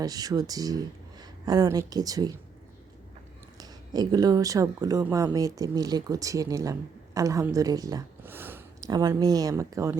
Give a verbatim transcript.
সুজি আর অনেক কিছুই। এগুলো সবগুলো মা মেয়েতে মিলে গুছিয়ে নিলাম। আলহামদুলিল্লাহ, আমার মেয়ে আমাকে অনেক